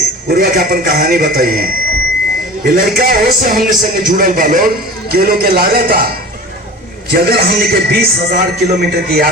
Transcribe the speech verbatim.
पूर्वा के अपन कहानी बताइए। ये लड़का हो से हमने संग जुड़ल बा लोग के लोग के लागत कि अगर हमने के बीस हजार किलोमीटर की